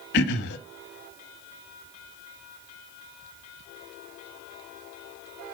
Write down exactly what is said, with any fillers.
(no speech)